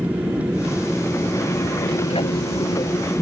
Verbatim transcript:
(no speech)